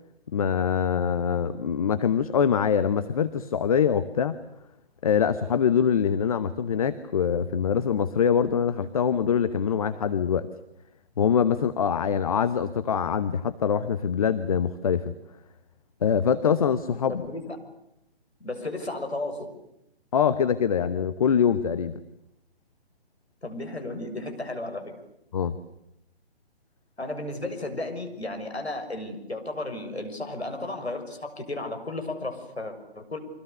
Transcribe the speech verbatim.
ما ما كملوش قوي معايا لما سافرت السعوديه وبتاع. آه لا، صحابي دول اللي انا عملتهم هناك آه، في المدرسه المصريه برضه انا دخلتها، هم دول اللي كملوا معايا لحد دلوقتي. وهم مثلا اه يعني اعز اصدقاء عندي حتى لو احنا في بلاد مختلفه. آه فانت مثلا طب الصحاب. لسه بس لسه على تواصل؟ اه كده كده يعني كل يوم تقريبا. طب دي حلوه، دي دي حته حلوه على فكره. اه. انا بالنسبه لي صدقني، يعني انا ال... يعتبر ال- الصاحب، انا طبعا غيرت صحاب كتير على كل فتره، في في كل